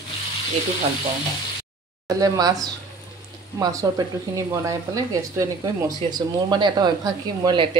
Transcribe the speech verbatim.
এইটো ভাল পাওঁ তাহলে মাছ মাছৰ পেটুখিনি বনাই পেলাই গেছটো এনেকৈ মচি আছোঁ মোৰ মানে এটা অভ্যাস কি মই লেতে